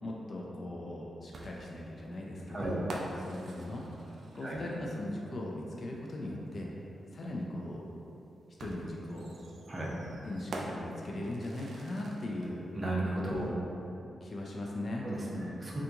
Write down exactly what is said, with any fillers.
もっとこうしっかりしなきゃじゃないですけど、はい。ご自分のこうはい。ふたりのその軸を見つけることによってさらにこう一人の軸を、はい、うん、しっかり見つけれるんじゃないかなっていうなるほど気はしますね。そうですね。そ